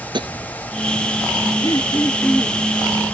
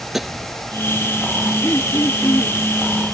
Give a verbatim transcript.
(no speech)